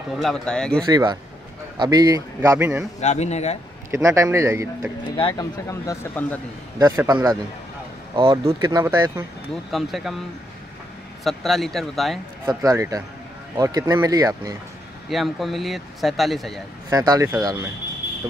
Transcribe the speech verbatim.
तोबला बताया गया। दूसरी बार अभी गाभिन है ना? गाभिन है गाय। कितना टाइम ले जाएगी तक? गाय कम से कम दस से पंद्रह दिन। दस से पंद्रह दिन। और दूध कितना बताया इसमें? दूध कम से कम सत्रह लीटर बताएं। सत्रह लीटर। और कितने मिली आपने? ये हमको मिली है सैंतालीस हज़ार। सैंतालीस हज़ार में। तो